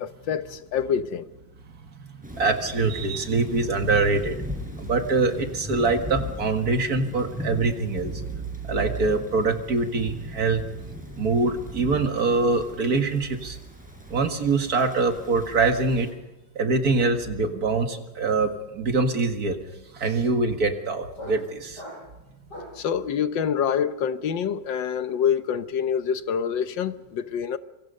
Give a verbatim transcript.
affects everything. Absolutely, sleep is underrated, but uh, it's like the foundation for everything else, uh, like uh, productivity, health, mood, even uh, relationships. Once you start uh, portraying it, everything else be- bounce uh, becomes easier, and you will get the, get this. So you can write continue and we'll continue this conversation between us.